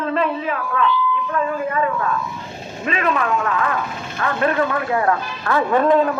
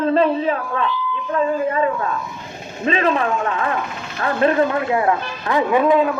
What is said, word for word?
உண்மையா அவங்களா இப்பெல்லாம் இவங்க யாரு மிருகமா அவங்களா மிருகமானு கேக்குறான்.